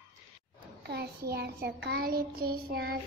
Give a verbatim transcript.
Kasihan sekali Trisna,